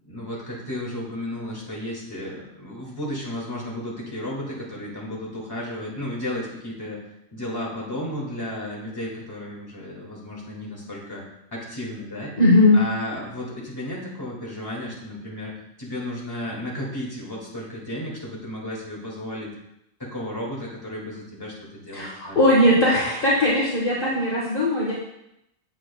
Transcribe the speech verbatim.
Ну вот как ты уже упомянула, что есть, э, в будущем, возможно, будут такие роботы, которые там будут ухаживать, ну, делать какие-то дела по дому для людей, которые уже, возможно, не настолько активны, да? Мгм. А вот у тебя нет такого переживания, что, например, тебе нужно накопить вот столько денег, чтобы ты могла себе позволить такого робота, который бы за тебя что-то делал, Ой, скажем? нет, так так, конечно, я так не раздумываю. Я